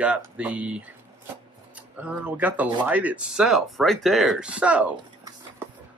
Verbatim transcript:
got the uh, we got the light itself right there. So